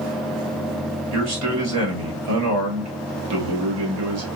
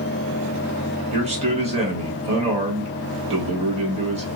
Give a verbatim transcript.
Here stood his enemy, unarmed, delivered into his hand.